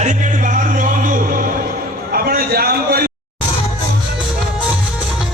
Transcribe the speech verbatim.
certificate बाहर रहंतु आपण जाम करी